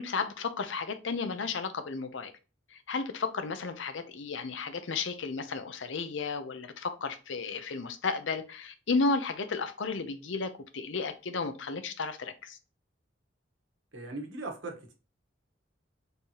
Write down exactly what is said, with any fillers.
ساعات بتفكّر في حاجات تانية ما لهاش علاقة بالموبايل، هل بتفكّر مثلًا في حاجات إيه، يعني حاجات مشاكل مثلًا أسرية والّا بتفكّر في في المستقبل؟ إيه نوع الحاجات الأفكار اللي بتيجي لك وبتقلقك كده وما بتخلّيكش تعرف تركّز؟ يعني بييجي لي أفكار كتير